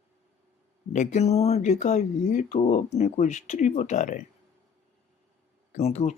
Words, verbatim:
लेकिन उन्होंने देखा ये तो अपने को स्त्री बता रहे हैं, क्योंकि उस